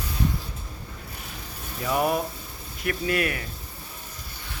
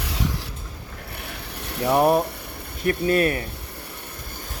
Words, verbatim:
เดี๋ยวคลิปนี้